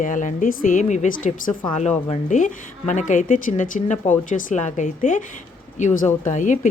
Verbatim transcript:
చేయాలండి. సేమ్ ఇవే steps follow అవ్వండి. మనకైతే చిన్న చిన్న పౌచెస్ లాగైతే యూజ్ అవుతాయి.